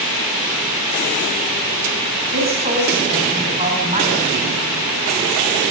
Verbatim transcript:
This source of money